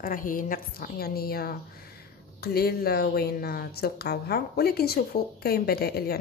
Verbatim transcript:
راهي ناقصه، يعني قليل وين تلقاوها، ولكن شوفوا كاين بدائل يعني